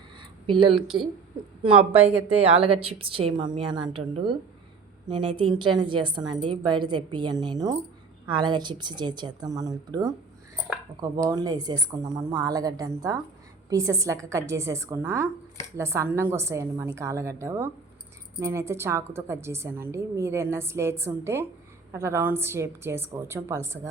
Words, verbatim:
పిల్లలకి మా అబ్బాయికి అయితే ఆలుగడ్డ చిప్స్ చేయి మమ్మీ అని అంటుండు. నేనైతే ఇంట్లోనే చేస్తానండి, బయట తెప్పియను నేను. ఆలుగడ్డ చిప్స్ చేసేద్దాం మనం. ఇప్పుడు ఒక బౌల్లో వేసేసుకుందాం మనము. ఆలుగడ్డ అంతా పీసెస్ లెక్క కట్ చేసేసుకున్నా. ఇలా సన్నంగా వస్తాయండి మనకి ఆలుగడ్డ. నేనైతే చాకుతో కట్ చేశానండి. మీరు ఏమైనా స్లేట్స్ ఉంటే అట్లా రౌండ్స్ షేప్ చేసుకోవచ్చు పలుసగా.